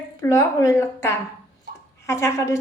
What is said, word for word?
vlog lên là cảm. Hãy